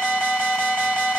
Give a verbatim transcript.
(no speech)